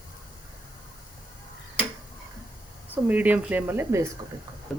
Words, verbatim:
So medium ಫ್ಲೇಮಲ್ಲೇ ಬೇಯಿಸ್ಕೋಬೇಕು.